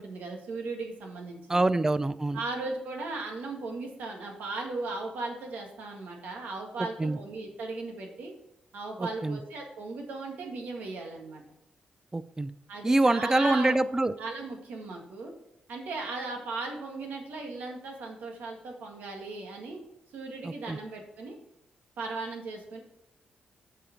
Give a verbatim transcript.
ఉంటుంది కదా! సూర్యుడికి సంబంధించింది. అవునండి. అవును. అవును. ఆ రోజు కూడా అన్నం పొంగిస్తాం. ఆహ్, పాలు ఆవు పాలతో చేస్తామనమాట. ఆవు ఓకే పాలతో అండి. పొంగి ఇత్తడి గిన్నె పెట్టి, ఆవు పాలు ఓకే అండి. పోసి అది పొంగుతూ ఉంటే బియ్యం వేయాలనమాట. ఓకే అండి. అది ఈ చాలా, వంటకాలు వండేటప్పుడు చాలా ముఖ్యం మాకు. అంటే ఆహ్, ఆ పాలు పొంగినట్ల ఇల్లంతా సంతోషాలతో పొంగాలి అని సూర్యుడికి ఓకే. దండం పెట్టుకొని, పరవాన్నం చేసుకొని